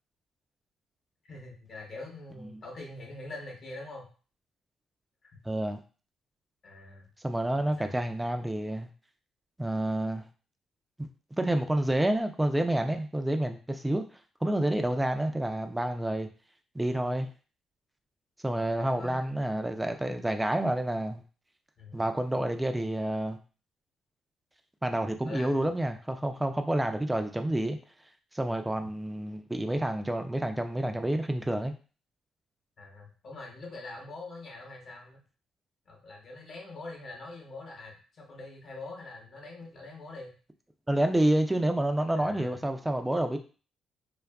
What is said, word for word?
Là kiểu Ừ. tổ tiên hiển hiển linh này kia đúng không? Ờ, À, xong rồi nó nó cải trang thành nam thì ờ, vứt thêm một con dế nữa, con dế mèn ấy, con dế mèn cái xíu, không biết con dế đấy ở đâu ra nữa, thế là ba người đi thôi. Xong rồi Hoa Mộc à, Lan là tại giải tại giải gái mà, nên là ừ. vào quân đội này kia thì ờ, ban đầu thì cũng Gọi yếu đuối là lắm nha, không không không không có làm được cái trò gì chống gì ấy. Xong rồi còn bị mấy thằng cho mấy thằng trong mấy thằng trong đấy nó khinh thường ấy. à, ủa mà lúc vậy là ông bố ở nhà đâu hay sao? Ờ, là kiểu nó lén ông bố đi hay là nói với ông bố là à sao con đi thay bố hay là nó lén nó lén bố đi? Nó lén đi ấy, chứ nếu mà nó nó, nó nói thì À, sao sao mà bố đâu biết.